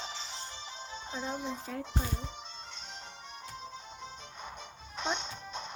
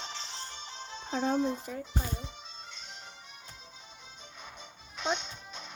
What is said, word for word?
Paramı zerkayo. От